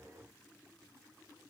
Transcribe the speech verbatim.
(no speech)